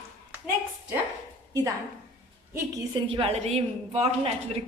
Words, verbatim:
Next ഇതാണ് ഈ keys. എനിക്ക് വളരെ ഇമ്പോർട്ടൻ്റ് ആയിട്ടുള്ളൊരു